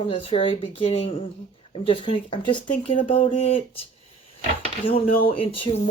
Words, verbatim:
From this very beginning, I'm just gonna, I'm just thinking about it. I don't know into more.